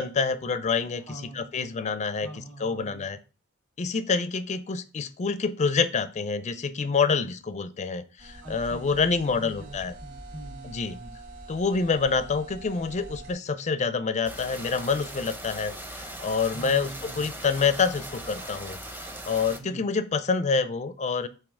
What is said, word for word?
बनता है, पूरा ड्राइंग है, किसी का हाँ, फेस बनाना है, हाँ, किसी का हाँ, वो बनाना है। इसी तरीके के कुछ स्कूल के प्रोजेक्ट आते हैं, जैसे कि मॉडल जिसको बोलते हैं अ, अच्छा, वो रनिंग मॉडल बढ़िया। होता है। हुँ, हुँ, जी, हुँ, तो वो भी मैं बनाता हूँ क्योंकि मुझे उसमें सबसे ज़्यादा मज़ा आता है, मेरा मन उसमें लगता है और मैं हुँ, उसको पूरी तन्मयता से उसको करता हूँ और क्योंकि हुँ, मुझे पसंद है वो और